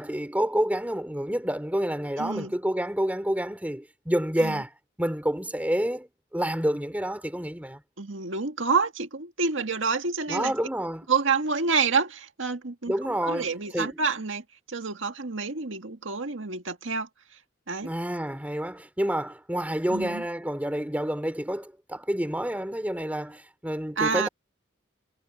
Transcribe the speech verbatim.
Chỉ cố cố gắng ở một ngưỡng nhất định, có nghĩa là ngày đó mình Ừm. cứ cố gắng, cố gắng, cố gắng thì dần dà Ừm. mình cũng sẽ làm được những cái đó, chị có nghĩ như vậy hông? Ừm, đúng, có, chị cũng tin vào điều đó chứ, cho nên là Đó, chị đúng rồi. cố gắng mỗi ngày đó, ờ, ừm, ừm, Đúng không có rồi, để bị thì gián đoạn này, cho dù khó khăn mấy thì mình cũng cố để mà mình tập theo. Đấy. À, hay quá! Nhưng mà ngoài yoga Ừm. ra còn dạo này dạo gần đây chị có tập cái gì mới hông? Em thấy dạo này là, ờ, chị phải À.